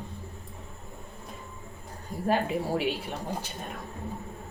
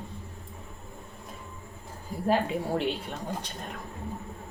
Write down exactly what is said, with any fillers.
இதை அப்படியே மூடி வைக்கலாம் கொஞ்ச நேரம்.